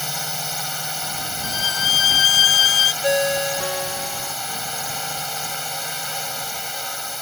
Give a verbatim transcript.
(no speech)